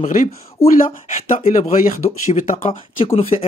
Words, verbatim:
المغرب، ولا حتى الا بغى ياخذوا شي بطاقه تيكونوا فيها